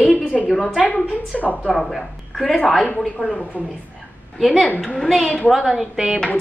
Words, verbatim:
네이비색 이런 짧은 팬츠가 없더라고요. 그래서 아이보리 컬러로 구매했어요. 얘는 동네에 돌아다닐 때 뭐